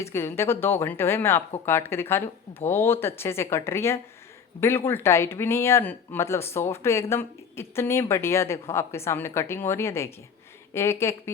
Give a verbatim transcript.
देखो दो घंटे हुए, मैं आपको काट के दिखा रही हूँ। बहुत अच्छे से कट रही है, बिल्कुल टाइट भी नहीं है, मतलब सॉफ्ट एकदम, इतनी बढ़िया। देखो आपके सामने कटिंग हो रही है, देखिए एक एक पीस